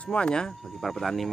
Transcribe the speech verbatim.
Semuanya bagi para petani